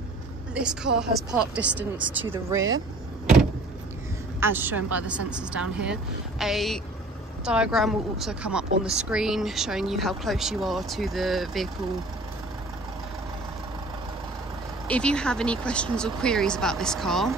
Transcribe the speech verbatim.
This car has park distance to the rear, as shown by the sensors down here. A diagram will also come up on the screen showing you how close you are to the vehicle. If you have any questions or queries about this car,